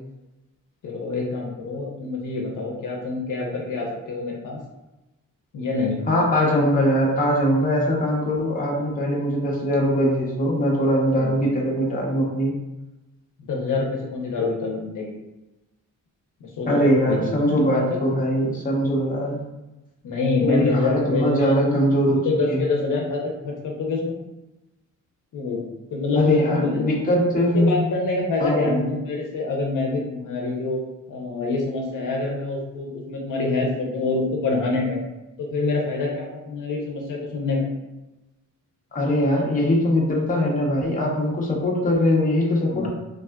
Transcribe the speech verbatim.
तो एक काम करो, तुम मुझे ये बताओ, क्या तुम कैब करके आ सकते हो मेरे पास या नहीं? हाँ आ जाऊंगा यार, आ जाऊंगा। ऐसा काम करो, आपने पहले मुझे दस हजार रुपये भेज दो, मैं थोड़ा दारू की तलब भी डालूं अपनी। दस हजार रुपये से कौन सी दारू की तलब मिटेगी? मैं सौ दो अरे सौ रुपये भेज यार दूंगा समझो तुम्हारे बात खाते को में। भाई, समझो यार। नहीं, मैंने मेरी दस हजार हालत रुपये बहुत भेज दिए, ज्यादा कमजोर हो तुम तो चुकी दस है। के दस हजार खर्च खर्च कर दोगे उसमें। तो फिर मतलब अरे यार मुझे दिक्कत। तुमसे बात करने का फायदा क्या है? हाँ। मतलब मेरे से अगर मैं भी तुम्हारी जो अ, ये समस्या है, अगर मैं उसको उसमें तुम्हारी हेल्प कर दूं और उसको बढ़ाने में, तो फिर मेरा फायदा क्या हुआ तुम्हारी समस्या को सुनने का? अरे यार यही तो मित्रता है ना भाई, आप हमको सपोर्ट कर रहे हो, यही तो सपोर्ट